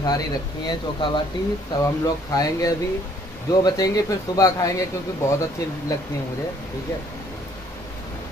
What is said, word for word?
सारी रखी है चोखा बाटी, सब हम लोग खाएंगे अभी, जो बचेंगे फिर सुबह खाएंगे क्योंकि बहुत अच्छी लगती है मुझे। ठीक है।